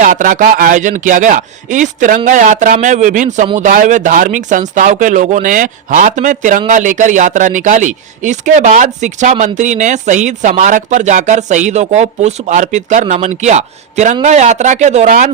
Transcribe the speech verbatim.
यात्रा का आयोजन किया गया। इस तिरंगा यात्रा में विभिन्न समुदाय व धार्मिक संस्थाओं के लोगों ने हाथ में तिरंगा लेकर यात्रा निकाली। इसके बाद शिक्षा मंत्री ने शहीद स्मारक पर जाकर शहीदों को पुष्प अर्पित कर नमन किया। तिरंगा यात्रा के दौरान